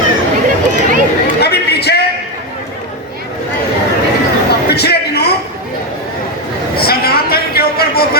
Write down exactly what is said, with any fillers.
अभी पीछे पिछले दिनों सनातन के ऊपर वो